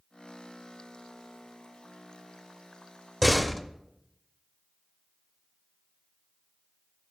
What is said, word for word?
(no speech)